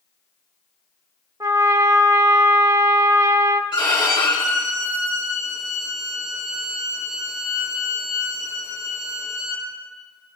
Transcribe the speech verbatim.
(no speech)